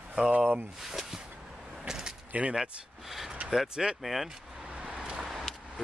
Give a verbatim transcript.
Um, I mean, that's, that's it, man.